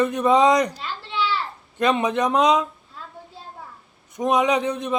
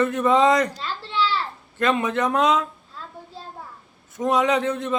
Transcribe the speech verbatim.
દેવજીભાઈ કેમ મજામાં? શું હાલે દેવજીભાઈ?